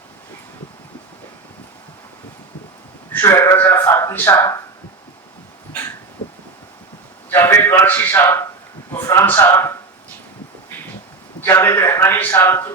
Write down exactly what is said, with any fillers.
Shuhraza Fatmi Sahab, Javed Warshi Sahab, Gufran Sahab, Javed Rahmani Sahab,